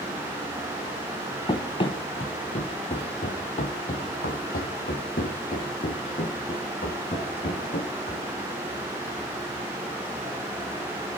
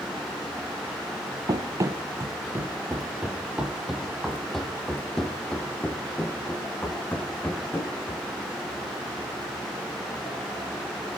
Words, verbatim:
(no speech)